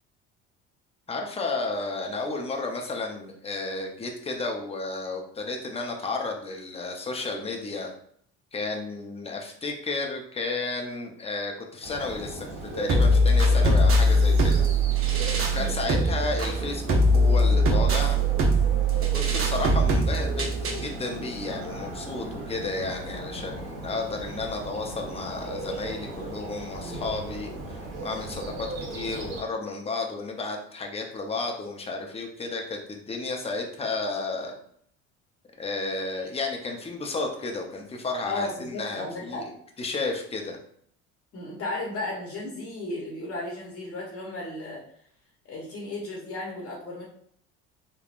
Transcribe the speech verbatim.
عارفة، أنا أول مرة مثلا آه، جيت كده و- وابتديت إن أنا أتعرض للسوشيال ميديا. كان أفتكر كان آه، كنت في ثانوي لسه، كنت تقريبا في تانية ثانوي أو حاجة زي كده. وكان ساعتها الفيسبوك هو اللي طالع، وكنت بصراحة منبهر بيه- جدا بيه، يعني مبسوط وكده، يعني علشان أقدر إن أنا أتواصل مع زمايلي كلهم وأصحابي، وأعمل صداقات كتير ونقرب من بعض ونبعت حاجات لبعض ومش عارف إيه وكده. كانت الدنيا ساعتها آه، يعني كان في انبساط كده وكان في فرحة، اه، حاسس بالظبط، إنها عندك في حق. اكتشاف كده. م، انت عارف بقى الجين زي اللي بيقولوا عليه جين زي دلوقتي اللي هم التين ايجرز يعني والاكبر